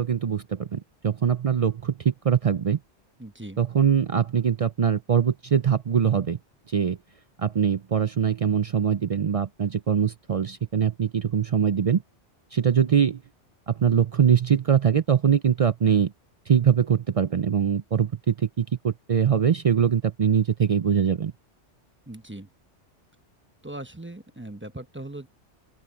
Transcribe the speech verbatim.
কিন্তু বুঝতে পারবেন। যখন আপনার লক্ষ্য ঠিক করা থাকবে, জি। তখন আপনি কিন্তু আপনার পরবর্তী যে ধাপগুলো হবে যে আপনি পড়াশোনায় কেমন সময় দিবেন বা আপনার যে কর্মস্থল সেখানে আপনি কিরকম সময় দিবেন, সেটা যদি আপনার লক্ষ্য নিশ্চিত করা থাকে তখনই কিন্তু আপনি ঠিকভাবে করতে পারবেন এবং পরবর্তীতে কি, কি করতে হবে সেগুলো কিন্তু আপনি নিজে থেকেই বুঝে যাবেন। জি। তো আসলে অ্যা ব্যাপারটা হলো